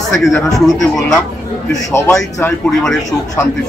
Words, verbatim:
থেকে যেন শুরুতে বললাম যে সবাই চায় পরিবারের সুখ শান্তি